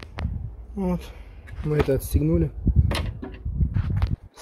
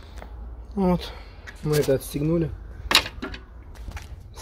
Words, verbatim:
Вот, мы это отстегнули.